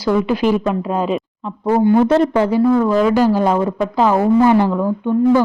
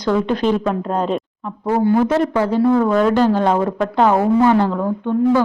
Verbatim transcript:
சொல்லிட்டு ஃபீல் பண்றாரு. அப்போ முதல் பதினோரு வருடங்கள் அவர் பட்ட அவமானங்களும் துன்பம்